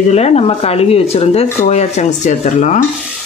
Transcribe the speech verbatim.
இதில் நம்ம கழுவி வச்சுருந்த சோயா சங்க்ஸ் சேர்த்துடலாம்.